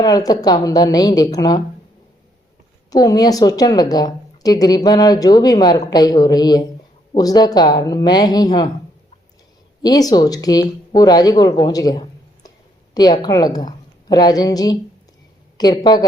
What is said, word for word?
ਨਾਲ ਧੱਕਾ ਹੁੰਦਾ ਨਹੀਂ ਦੇਖਣਾ। ਭੂਮੀਆ ਸੋਚਣ ਲੱਗਾ ਕਿ ਗਰੀਬਾਂ ਨਾਲ ਜੋ ਵੀ ਮਾਰ ਕੁਟਾਈ ਹੋ ਰਹੀ ਹੈ ਉਸ ਦਾ ਕਾਰਨ ਮੈਂ ਹੀ ਹਾਂ। ਇਹ ਸੋਚ ਕੇ ਉਹ ਰਾਜੇ ਕੋਲ ਪਹੁੰਚ ਗਿਆ ਤੇ ਆਖਣ ਲੱਗਾ, ਰਾਜਨ ਜੀ, ਕਿਰਪਾ